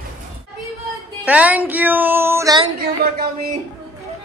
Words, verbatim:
Happy birthday! Thank you! Thank you for coming!